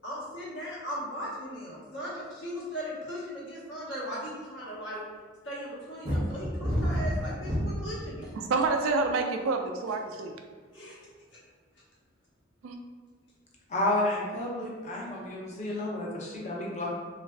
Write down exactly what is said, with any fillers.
I'm sitting down, I'm watching them. Sandra, she was studying pushing against Sandra while he was trying to like stay in between them. So he pushed her ass like this, quit pushing me. Somebody tell her to make it public so I can see. All that in public, I ain't gonna be able to see it nowhere because she got me blocked.